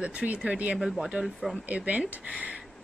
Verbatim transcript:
the three hundred thirty milliliter bottle from Event.